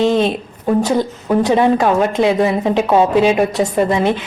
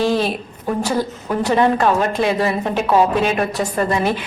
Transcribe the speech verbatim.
ఉంచ ఉంచడానికి అవ్వట్లేదు, ఎందుకంటే కాపీరైట్ వచ్చేస్తుందని